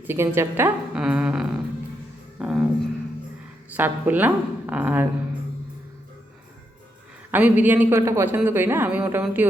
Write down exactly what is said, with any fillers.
Chicken চাপটা serve করলাম। আর আমি বিরিয়ানি খুব একটা পছন্দ করি না, আমি মোটামুটি